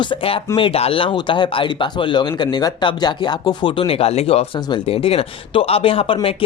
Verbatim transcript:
उस ऐप में डालना होता है आईडी पासवर्ड लॉगिन करने का, तब जाके आपको फोटो निकालने के ऑप्शंस मिलते हैं, ठीक है ना। तो अब यहाँ पर मैं